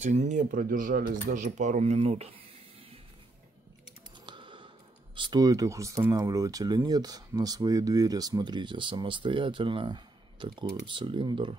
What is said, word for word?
Не продержались даже пару минут. Стоит их устанавливать или нет на свои двери, смотрите самостоятельно. Такой вот цилиндр.